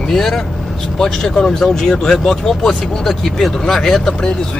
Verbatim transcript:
Primeira, isso pode te economizar um dinheiro do reboque. Vamos pôr a segunda aqui, Pedro, na reta para eles verem.